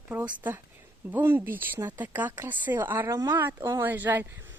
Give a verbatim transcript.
просто бомбічна, така красива. Аромат, ой, жаль,